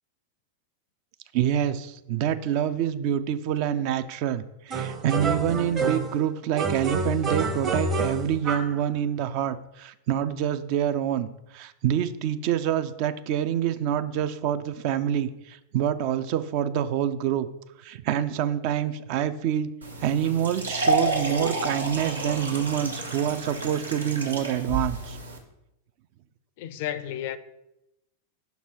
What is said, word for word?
Yes, that love is beautiful and natural. And even in big groups like elephant, they protect every young one in the herd, not just their own. This teaches us that caring is not just for the family, but also for the whole group. And sometimes I feel animals shows more kindness than humans who are supposed to be more advanced. Exactly, and